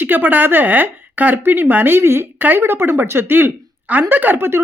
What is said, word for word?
ரட்சிக்கப்படாத கர்ப்பிணி மனைவி கைவிடப்படும் பட்சத்தில் அந்த கர்ப்பத்தில்